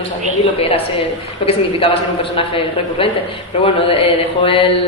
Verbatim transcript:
No sabía ni lo que era ser, lo que significaba ser un personaje recurrente, pero bueno, dejó el